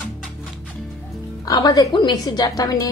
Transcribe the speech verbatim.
আবার দেখুন মিক্সির জারটা আমি